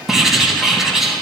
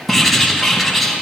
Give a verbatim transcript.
(no speech)